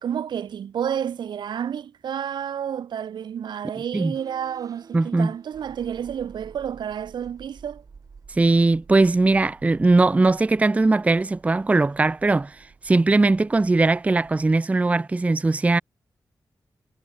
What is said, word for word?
como qué tipo de cerámica o tal vez Sí. madera o no sé qué Ujú. tantos materiales se le puede colocar a eso al piso. Sí, pues mira, eh, no, no sé qué tantos materiales se puedan colocar, pero simplemente considera que la cocina es un lugar que se ensucia